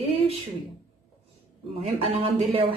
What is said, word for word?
شويه. المهم انا غندير ليها